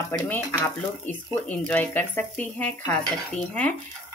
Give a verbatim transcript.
पापड़ में आप लोग इसको एंजॉय कर सकती हैं, खा सकती हैं।